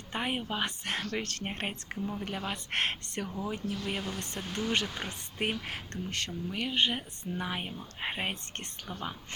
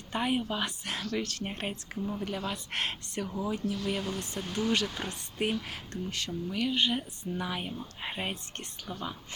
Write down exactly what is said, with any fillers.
Вітаю вас! Вивчення грецької мови для вас сьогодні виявилося дуже простим, тому що ми вже знаємо грецькі слова.